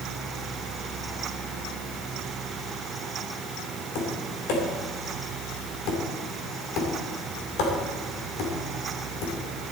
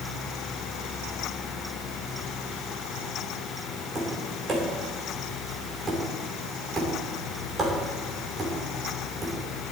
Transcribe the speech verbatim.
(no speech)